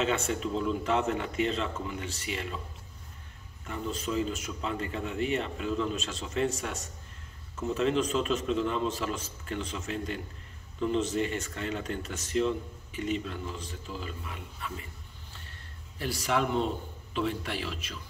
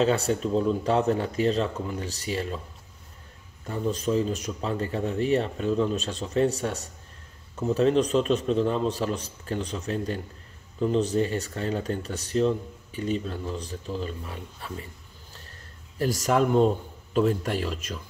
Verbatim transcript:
Hágase tu voluntad en la tierra como en el cielo. Danos hoy nuestro pan de cada día, perdona nuestras ofensas, como también nosotros perdonamos a los que nos ofenden. No nos dejes caer en la tentación y líbranos de todo el mal. Amén. El Salmo noventa y ocho.